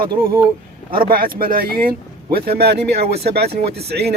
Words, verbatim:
قدره أربعة ملايين وثمانمائة وسبعة وتسعين